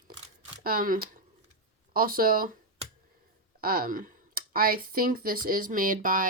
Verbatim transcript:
Um, also, um, I think this is made by